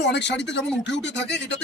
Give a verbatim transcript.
অনেক শাড়িতে যেমন উঠে উঠে থাকে, এটাতে